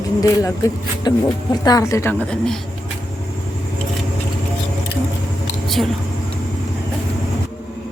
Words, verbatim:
ਜਿੰਦੇ ਲੱਗ ਟੰਗੋ ਉੱਪਰ ਤਾਰ ਤੇ ਟੰਗ ਦਿੰਦੇ। ਚਲੋ